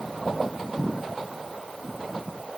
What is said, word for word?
(no speech)